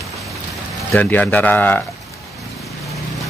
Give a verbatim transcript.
Dan di antara